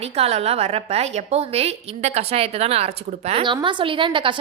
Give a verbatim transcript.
பனிக்காலம்லாம் வர்றப்ப எப்பவுமே இந்த கஷாயத்தை தான் நான் அரைச்சி கொடுப்பேன். எங்கள் அம்மா சொல்லி தான் இந்த கஷாயம்